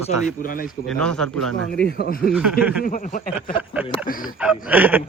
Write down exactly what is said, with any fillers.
साल पुराना, इसको इनौं साल पुराना है।